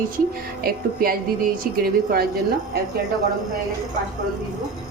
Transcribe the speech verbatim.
দিয়েছি, একটু পেঁয়াজ দিয়ে দিয়েছি গ্রেভি করার জন্য। তেলটা গরম হয়ে গেছে, পাঁচফোড়ন দিয়ে দেবো।